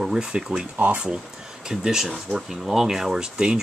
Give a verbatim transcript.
horrifically awful conditions, working long hours, dangerous